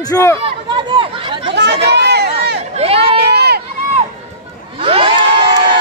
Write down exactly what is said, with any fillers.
Shoot!